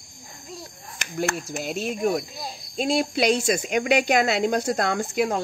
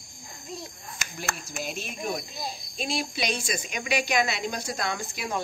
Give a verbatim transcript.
Bleach. Very good. ഇനി places, എവിടെയൊക്കെയാണ് animals താമസിക്കുന്നത്